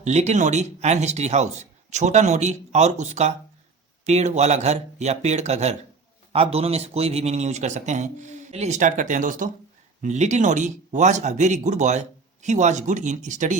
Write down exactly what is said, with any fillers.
Little नोडी and history house, छोटा नोडी और उसका पेड़ वाला घर या पेड़ का घर, आप दोनों में से कोई भी मीनिंग यूज कर सकते हैं। चलिए स्टार्ट करते हैं दोस्तों। Little नोडी was a very good boy, he was good in study.